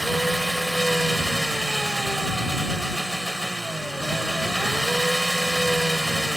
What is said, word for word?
(no speech)